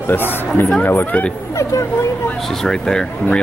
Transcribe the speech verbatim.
This meeting Hello Kitty. I can't believe it. She's right there in real